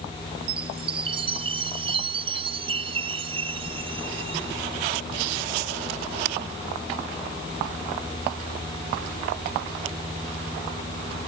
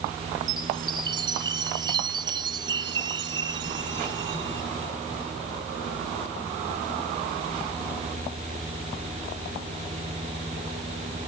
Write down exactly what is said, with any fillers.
(no speech)